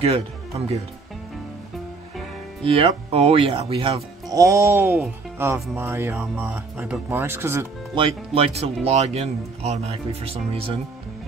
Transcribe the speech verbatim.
Good. I'm good. Yep. Oh yeah, we have all of my um uh, my bookmarks because it like likes to log in automatically for some reason.